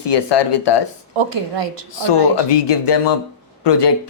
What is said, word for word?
C S R with us. Okay, right. So right. we give them a project